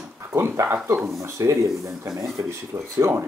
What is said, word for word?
a contatto con una serie evidentemente di situazioni